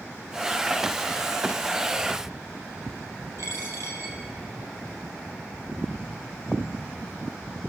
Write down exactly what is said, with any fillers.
(no speech)